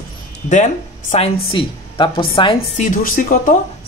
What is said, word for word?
দেন sin c তারপর sin c ধরছি কত